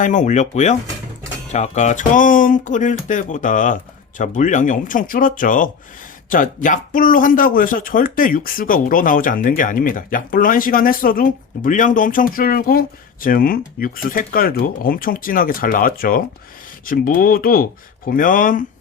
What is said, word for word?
타이머 올렸고요. 자, 아까 처음 끓일 때보다 자, 물 양이 엄청 줄었죠. 자, 약불로 한다고 해서 절대 육수가 우러나오지 않는 게 아닙니다. 약불로 한 시간 했어도 물량도 엄청 줄고 지금 육수 색깔도 엄청 진하게 잘 나왔죠. 지금 무도 보면